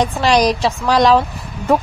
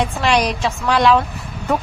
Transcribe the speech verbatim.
नाही, चष्मा लावून